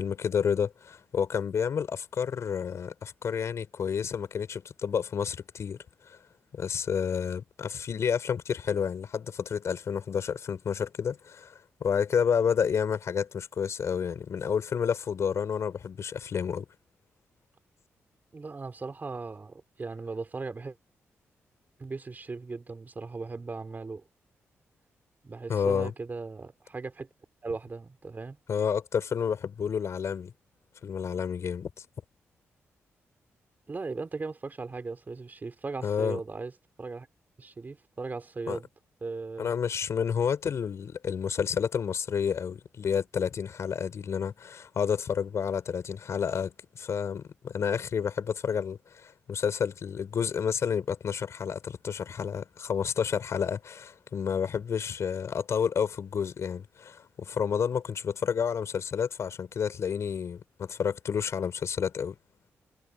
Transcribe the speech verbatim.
فيلم كده رضا. هو كان بيعمل افكار افكار يعني كويسه، ما كانتش بتطبق في مصر كتير. بس آه، في ليه افلام كتير حلوه يعني لحد فتره ألفين وحداشر ألفين واتناشر كده. وبعد كده بقى بدأ يعمل حاجات مش كويسه قوي، يعني من اول فيلم لف ودوران وانا ما بحبش افلامه قوي. لا انا بصراحه يعني ما بتفرج، بحب يوسف الشريف جدا بصراحه، وبحب اعماله. بحسها اه، كده حاجه في حته لوحدها، انت فاهم. هو اكتر فيلم بحبه له العالمي. فيلم العالمي جامد. لا يبقى انت كده ما تتفرجش على حاجه اصلا. يوسف الشريف اتفرج على اه، الصياد، عايز تتفرج على حاجه يوسف الشريف اتفرج على الصياد. انا أه... مش من هواة ال- المسلسلات المصرية قوي، اللي هي ال تلاتين حلقة دي، اللي انا اقعد اتفرج بقى على تلاتين حلقة ك- فانا اخري بحب اتفرج على المسلسل. الجزء مثلا يبقى اتناشر حلقة، تلتاشر حلقة، خمستاشر حلقة. لكن ما بحبش آه، اطول قوي في الجزء يعني. وفي رمضان ما كنتش بتفرج قوي على مسلسلات، فعشان كده تلاقيني ما اتفرجتلوش على مسلسلات قوي.